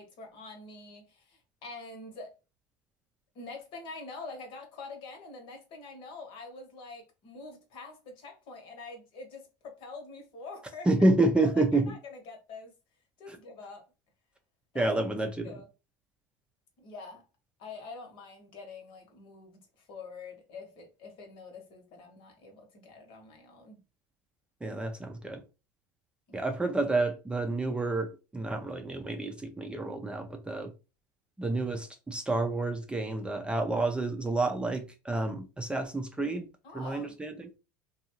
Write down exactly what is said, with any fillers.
lights were on me. And next thing I know, like I got caught again. And the next thing I know, I was like moved past the checkpoint and I it just propelled me forward. I was like, you're not gonna get this. Just give up. Yeah, I live with that too. So, yeah, I, I don't mind getting like moved forward if it if it notices that I'm not able to get it on my own. Yeah, that sounds good. Yeah, I've heard that that the newer, not really new, maybe it's even a year old now, but the the newest Star Wars game, the Outlaws, is, is a lot like um, Assassin's Creed, from my Oh, understanding.